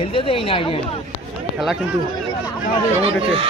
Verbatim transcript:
খেলতে দেই না আইডিয়া খেলা কিন্তু